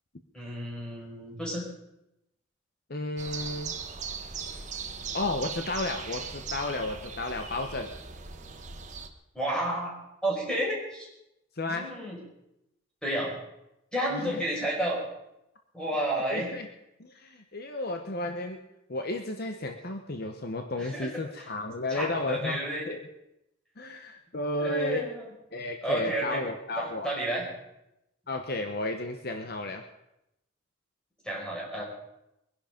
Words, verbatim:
嗯，不是。嗯，哦，我知道了，我知道了，我知道了，抱枕哇，OK。是吗嗯，对呀，这样都给你？Yes，猜到，哇，诶因为因为我突然间我一直在想到底有什么东西是长的嘞，让长的，对我看。不对？对，诶，可以 OK 到 OK，我到到到我你来，，OK，我已经想好了。想好了啊。